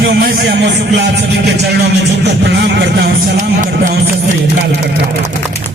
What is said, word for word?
मैं श्यामो शुक्ला आप सभी के चरणों में झुककर प्रणाम करता हूँ, सलाम करता हूँ, सत श्री अकाल करता हूँ।